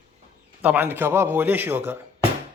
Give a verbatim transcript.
طبعا الكباب هو ليش يوقع؟